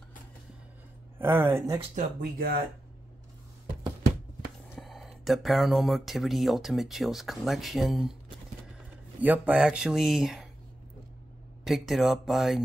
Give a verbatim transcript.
Alright, next up we got the Paranormal Activity Ultimate Chills Collection. Yup, I actually picked it up. I